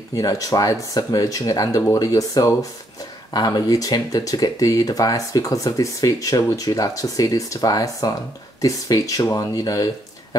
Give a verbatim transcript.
you know, tried submerging it underwater yourself? Um, are you tempted to get the device because of this feature? Would you like to see this device on, this feature on, you know,